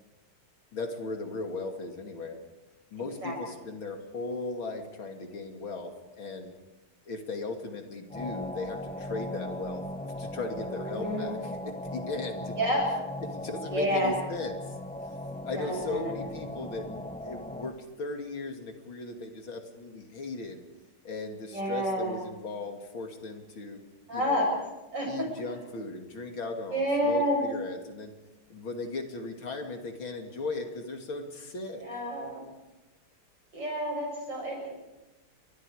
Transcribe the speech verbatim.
that's where the real wealth is anyway. Most exactly. people spend their whole life trying to gain wealth, and if they ultimately do, they have to trade that wealth to try to get their health back at the end. Yep. It doesn't make yeah. any sense. I know so many people that worked thirty years in a career that they just absolutely hated, and the stress yeah. that was involved forced them to you know, eat junk food and drink alcohol yeah. and smoke cigarettes, and then when they get to retirement, they can't enjoy it because they're so sick. Yeah, yeah, that's so. It,